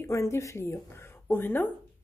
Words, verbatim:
وعندي فليو. وهنا